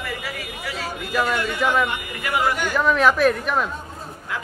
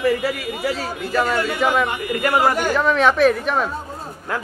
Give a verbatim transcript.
रिचा जी, रिचा जी, Richa ma'am, Richa ma'am, Richa ma'am, Richa ma'am यहाँ पे, Richa ma'am.